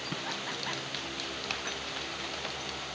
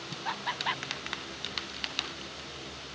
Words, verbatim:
(no speech)